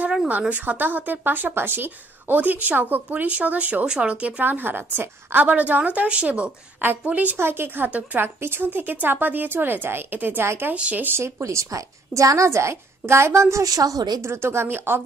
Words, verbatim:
সাধারণ মানুষ হতাহতের পাশাপাশি অধিক সংখ্যক পুলিশ সদস্য সড়কে প্রাণ হারাচ্ছে। আবারও জনতার সেবক এক পুলিশ ভাইকে ঘাতক ট্রাক পিছন থেকে চাপা দিয়ে চলে যায়। এতে জায়গায় শেষ সেই পুলিশ ভাই। জানা যায়, গাইবান্ধার শহরে দ্রুতগামী